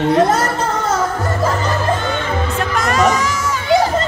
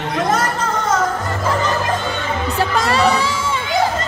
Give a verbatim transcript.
Isa pa!